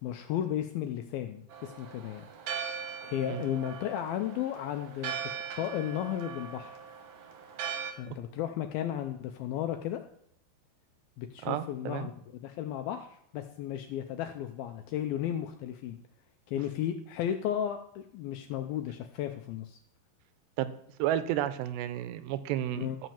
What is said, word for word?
مشهور باسم اللسان، اسمه كده يعني. هي المنطقة عنده عند إقطاع النهر بالبحر. فأنت بتروح مكان عند فنارة كده، بتشوف اه النهر تمام. داخل مع بحر بس مش بيتداخلوا في بعض، هتلاقي لونين مختلفين، كأن في حيطة مش موجودة شفافة في النص. طب سؤال كده عشان يعني ممكن مم.